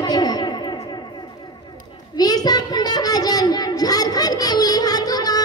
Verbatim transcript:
बिरसा मुंडा का जन्म झारखंड के उलीहातू गांव